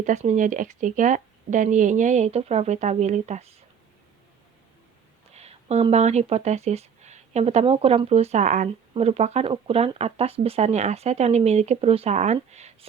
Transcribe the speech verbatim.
menjadi X tiga, dan Y-nya yaitu profitabilitas. Pengembangan hipotesis. Yang pertama, ukuran perusahaan merupakan ukuran atas besarnya aset yang dimiliki perusahaan